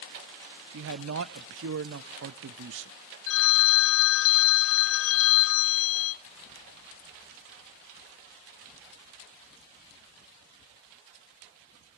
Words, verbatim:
You had not a pure enough heart to do so.